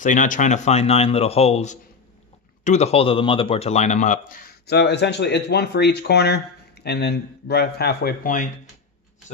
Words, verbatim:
So you're not trying to find nine little holes through the hole of the motherboard to line them up. So essentially it's one for each corner, and then rough halfway point.